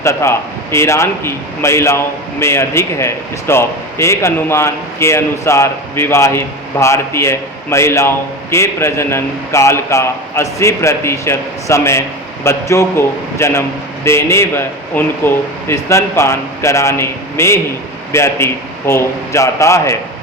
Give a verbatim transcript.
तथा ईरान की महिलाओं में अधिक है। स्टॉप। एक अनुमान के अनुसार विवाहित भारतीय महिलाओं के प्रजनन काल का अस्सी प्रतिशत समय बच्चों को जन्म देने व उनको स्तनपान कराने में ही व्यतीत हो जाता है।